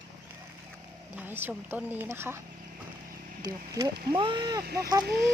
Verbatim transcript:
เดี๋ยวให้ชมต้นนี้นะคะเดี๋ยวเยอะมากนะคะนี่